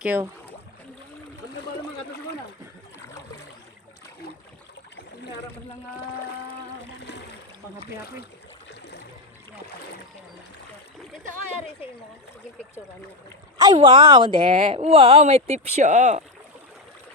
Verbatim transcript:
you. Harapan lang uh, pang-happy-happy. Ito ay ari sa imo. Sige picture ano. Ay wow, de. Wow, may tip siya.